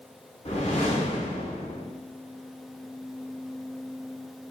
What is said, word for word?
(no speech)